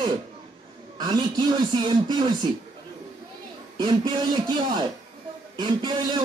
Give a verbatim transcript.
আমি কি হইছি এমপি হইছি এমপি হইলে কি হয় এমপি হইলে